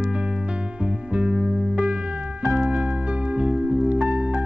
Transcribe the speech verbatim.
(no speech)